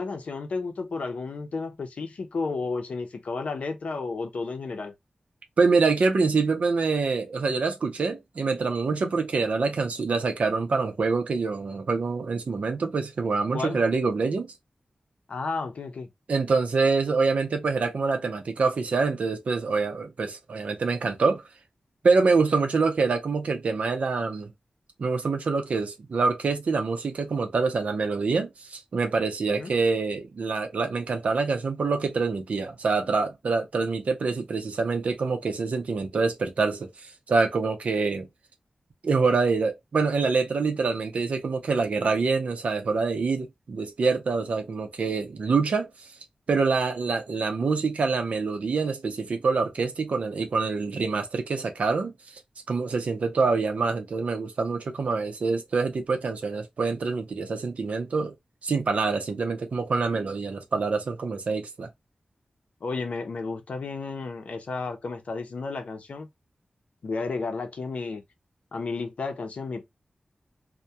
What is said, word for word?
canción te gusta por algún tema específico o el significado de la letra o, o todo en general? Pues mira que al principio pues me, o sea, yo la escuché y me tramó mucho porque era la canción, la sacaron para un juego que yo un juego en su momento pues que jugaba mucho que ¿Cuál? era League of Legends. Ah, ok, ok. Entonces, obviamente pues era como la temática oficial, entonces pues, obvia- pues obviamente me encantó, pero me gustó mucho lo que era como que el tema de la, mm, me gustó mucho lo que es la orquesta y la música como tal, o sea, la melodía, me parecía Ujú. que la, la- me encantaba la canción por lo que transmitía, o sea, tra- tra- transmite preci- precisamente como que ese sentimiento de despertarse, o sea, como que es hora de ir. Bueno, en la letra literalmente dice como que la guerra viene, o sea, es hora de ir, despierta, o sea, como que lucha. Pero la, la, la música, la melodía, en específico la orquesta y con el, y con el remaster que sacaron, es como se siente todavía más. Entonces me gusta mucho como a veces todo ese tipo de canciones pueden transmitir ese sentimiento sin palabras, simplemente como con la melodía. Las palabras son como esa extra. Oye, me, me gusta bien esa que me estás diciendo de la canción. Voy a agregarla aquí a mi, a mi lista de canciones,